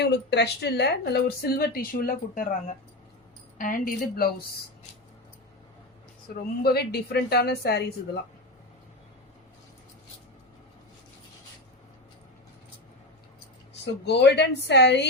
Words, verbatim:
உங்களுக்கு க்ரஷ்ட் இல்லை, நல்ல ஒரு சில்வர் டிஷ்யூல கொடுத்துட்றாங்க. அண்ட் இது பிளவுஸ். ஸோ ரொம்பவே டிஃப்ரெண்ட்டான சாரீஸ் இதெல்லாம். So golden sari